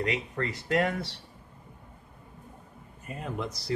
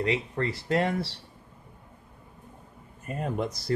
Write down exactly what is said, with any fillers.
Get eight free spins, and let's see